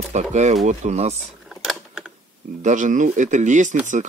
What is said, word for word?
такая вот у нас, даже, ну, это лестница